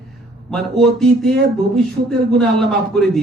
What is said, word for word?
মানে অতীতে ভবিষ্যতের গুনাহ আল্লাহ মাফ করে দিয়েছে।